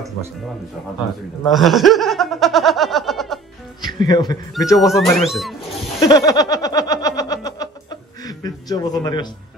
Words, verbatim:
来ましたね。なんでしょう、初めて見た。めっちゃおばさんになりましたよ。めっちゃおばさんになりました。